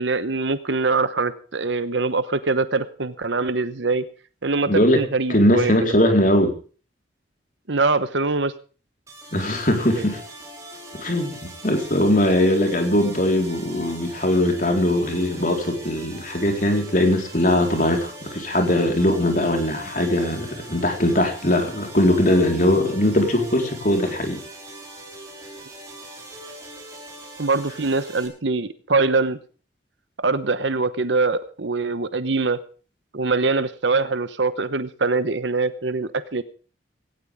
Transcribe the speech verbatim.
ن- ممكن نعرف عن الت- جنوب أفريقيا ده تاريخهم كان عامل إزاي، لأن هما بيقول تاريخهم لك غريب الناس شوية هناك كده. شبهنا قوي. لا بس لونه مش. بس هما يقول لك قلبهم طيب وبيحاولوا يتعاملوا ايه بأبسط الحاجات، يعني تلاقي الناس كلها على طبيعتها، مفيش حد لقمة بقى ولا حاجة من تحت لتحت، لا كله كده اللي هو اللي انت بتشوفه في وشك هو ده الحقيقي. برضه في ناس قالت لي تايلاند أرض حلوة كده و- وقديمة ومليانة بالسواحل والشواطئ، غير الفنادق هناك، غير الأكل